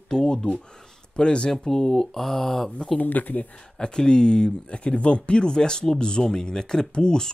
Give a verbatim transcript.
todo. Por exemplo, ah, como é que é o nome daquele aquele, aquele Vampiro versus Lobisomem, né? Crepúsculo.